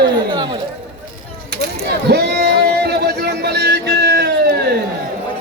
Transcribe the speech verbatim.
बोल बजरंगबली की